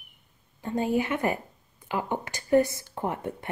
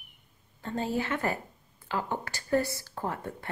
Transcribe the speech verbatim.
And there you have it, our octopus quiet book pen.